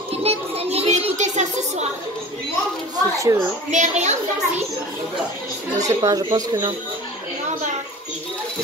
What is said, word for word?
Je vais écouter ça ce soir. Si tu veux. Mais rien, merci. Je sais pas, je pense que non. Non, bah...